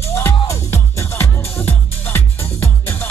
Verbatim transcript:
(no speech)